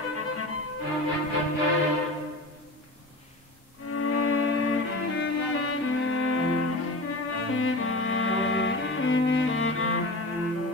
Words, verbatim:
(no speech)